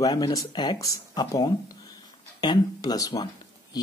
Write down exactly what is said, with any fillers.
y minus x upon n plus one.